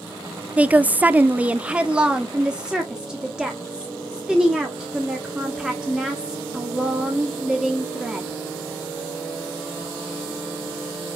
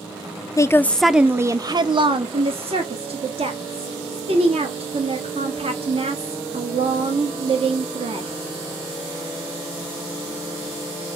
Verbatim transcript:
They go suddenly and headlong from the surface to the depths, spinning out from their compact mass a long, living thread.